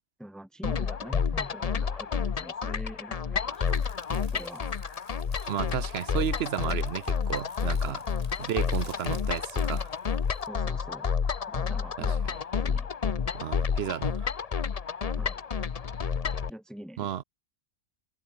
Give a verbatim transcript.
だからチームがないんだったらあれだったらそれ選ぶこれはまあ確かにそういうピザもあるよね結構なんかベーコンとか乗ったやつとかそうそうそう確かにあピザだなじゃあ次ねまあ